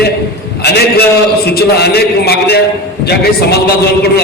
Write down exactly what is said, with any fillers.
अनेक सूचना, अनेक मागण्या ज्या काही समाज बांधवांकडून